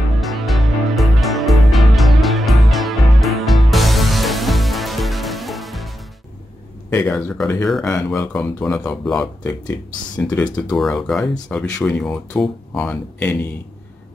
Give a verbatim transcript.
Hey guys, Ricardo here and welcome to another blog tech tips. In today's tutorial guys, I'll be showing you how to on any